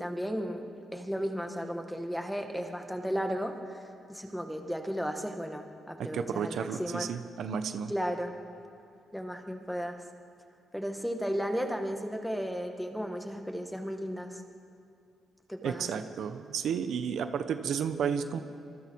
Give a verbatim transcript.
también es lo mismo, o sea, como que el viaje es bastante largo, entonces como que ya que lo haces, bueno, hay que aprovecharlo, sí, sí, al máximo. Claro, lo más que puedas. Pero sí, Tailandia también siento que tiene como muchas experiencias muy lindas que puedes hacer. Exacto, sí, y aparte pues es un país con